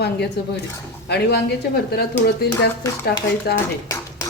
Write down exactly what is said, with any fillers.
वांग्याचं भरीत आणि वांग्याच्या भरताला थोडं तेल जास्तच टाकायचं आहे.